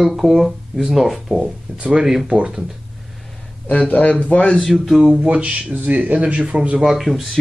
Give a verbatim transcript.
core with North Pole. It's very important. And I advise you to watch the Energy from the Vacuum series.